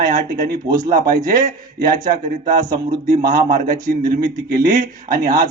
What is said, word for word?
या ठिकाणी पोहोचला पाहिजे याच्याकरिता समृद्धी महामार्गाची निर्मिती केली आणि आज